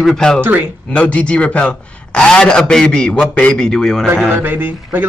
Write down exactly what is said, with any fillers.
repel. Three. No D D repel. Add a baby. What baby do we want to add? Regular baby. Regular